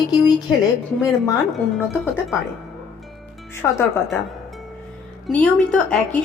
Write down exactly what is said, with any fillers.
Kiwi খেলে ঘুমের মান উন্নত হতে পারে। সতর্কতা: নিয়মিত একই